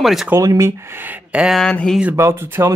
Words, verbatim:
Somebody's calling me and he's about to tell me